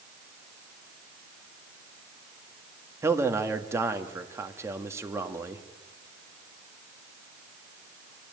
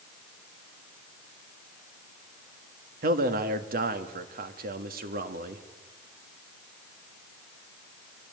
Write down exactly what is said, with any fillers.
Hilda and I are dying for a cocktail, Mister Romilly.